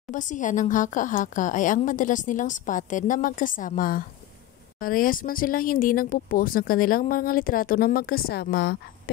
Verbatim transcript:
Basihan ng haka-haka ay ang madalas nilang spotted na magkasama. Parehas man silang hindi nagpo-post ng kanilang mga litrato na magkasama.